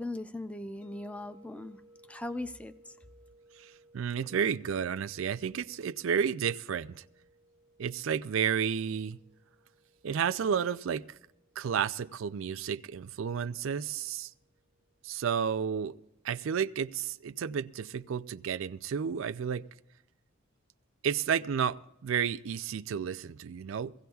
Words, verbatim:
Listen the new album. How is it? Mm, it's very good, honestly. I think it's it's very different. It's like very it has a lot of like classical music influences. So I feel like it's it's a bit difficult to get into. I feel like it's like not very easy to listen to, you know?